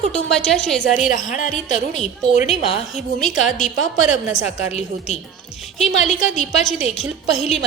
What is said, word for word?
कुटुंबाच्या शेजारी राहणारी तरुणी पौर्णिमा ही भूमिका दीपा परबनं साकारली होती. ही मालिका दीपाची देखील पहिली